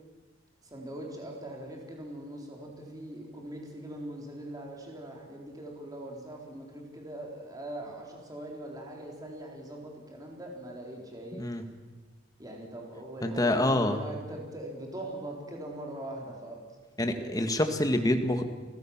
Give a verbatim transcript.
سندوتش، افتح الرغيف كده من النص واحط فيه كوب ميكس جبن موتزاريلا على شيدر على الحاجات دي كده كلها وارزعها في الميكرويف كده آه عشر ثواني ولا حاجه يسيح يظبط الكلام ده، ما لقيتش عيش. امم يعني طب هو فانت الموضوع اللي هو اه انت بت- بتحبط كده مره واحده خالص. يعني الشخص اللي بيطبخ